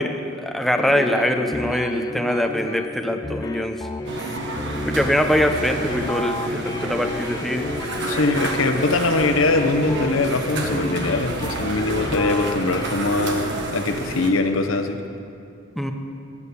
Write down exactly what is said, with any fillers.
agarrar el agro, sino el tema de aprenderte las dungeons. Porque al final vaya al frente, pues todo el resto de la partida sigue. Sí, es que botan la mayoría de dungeons de leve bajo en secundaria, entonces al mínimo te voy a acostumbrar como a, a que te sigan y cosas así. Mm.